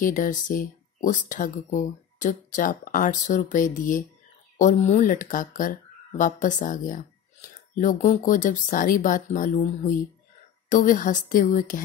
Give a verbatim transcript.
के डर से उस ठग को चुपचाप आठ सौ रुपये दिए और मुंह लटकाकर वापस आ गया। लोगों को जब सारी बात मालूम हुई तो वे हंसते हुए कह